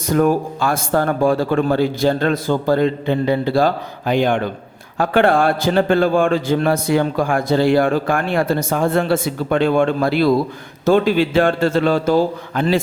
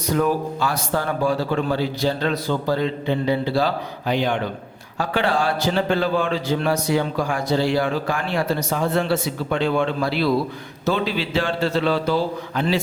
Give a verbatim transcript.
లో ఆస్థాన బోధకుడు మరియు జనరల్ సూపరింటెండెంట్గా అయ్యాడు. అక్కడ చిన్నపిల్లవాడు జిమ్నాసియంకు హాజరయ్యాడు. కానీ అతను సహజంగా సిగ్గుపడేవాడు మరియు తోటి విద్యార్థులతో అన్ని